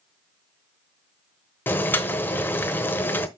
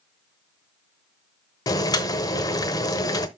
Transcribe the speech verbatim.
(no speech)